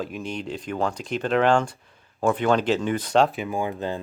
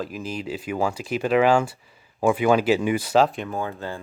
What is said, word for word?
what you need if you want to keep it around, or if you want to get new stuff, you're more than